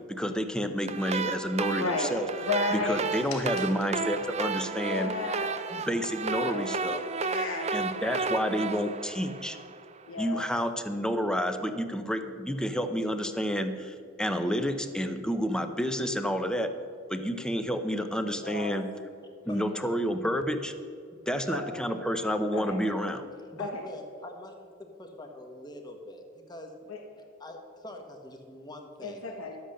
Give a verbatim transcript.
because they can't make money as a notary themselves, because they don't have the mindset to understand basic notary stuff. And that's why they won't teach you how to notarize, but you can break, you can help me understand analytics and Google My Business and all of that, but you can't help me to understand notarial verbiage. That's not the kind of person I would want to be around. But I'd like to push back a little bit because I, sorry, Pastor, just one thing. It's okay.